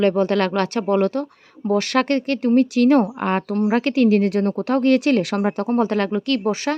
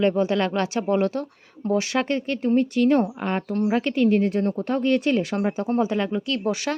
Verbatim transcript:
বলতে লাগলো, আচ্ছা বলো তো বর্ষাকে কি তুমি চিনো? আর তোমরা কি তিন দিনের জন্য কোথাও গিয়েছিলে? সম্রাট তখন বলতে লাগলো, কি বর্ষা?